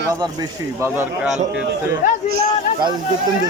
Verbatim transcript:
বাজার বেশি, বাজার কালকে কালকে